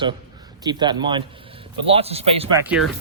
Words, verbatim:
So keep that in mind. But lots of space back here.